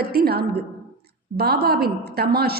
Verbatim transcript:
நான்கு பாபாவின் தமாஷ்